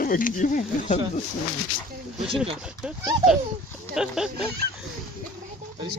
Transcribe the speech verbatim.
Где? Ну что как?